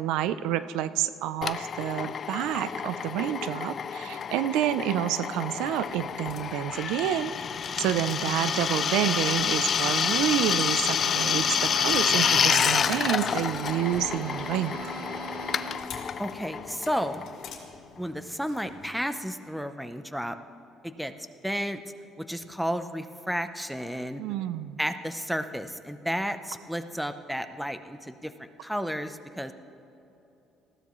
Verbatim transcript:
Light reflects off the back of the raindrop and then it also comes out. It then bends again. So then that double bending is what really separates the colors into distinct bands that you see in the rainbow. Okay, so when the sunlight passes through a raindrop, it gets bent, which is called refraction Hmm. at the surface. And that splits up that light into different colors because